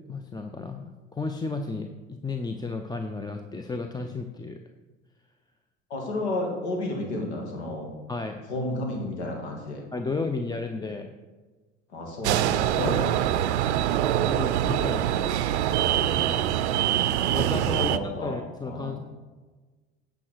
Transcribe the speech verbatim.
末なのかな。今週末に年に一度のカーニバルがあって、それが楽しみっていう。あ、それは オービー でも行けるんだ。その、はい。ホームカミングみたいな感じで。はい、土曜日にやるんで、あ、そうなんだ。僕はその、ちょっとその感